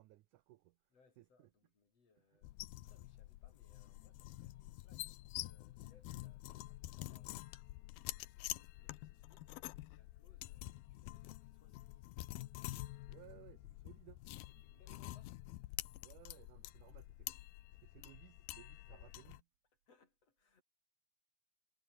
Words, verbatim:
David Sarko, quoi. Ouais, c'est ça. Donc je me dis, euh, putain, mais je savais pas, mais euh, moi, ça me fait une claque. Euh, Ouais, ouais, c'est solide, hein. Ouais, ouais, non, mais c'est normal, c'est, c'est, c'est le vice, le vice, ça rajeunit.